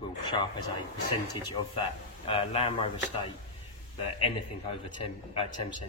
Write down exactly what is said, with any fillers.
will show up as a percentage of that uh, Land Rover estate that anything over ten percent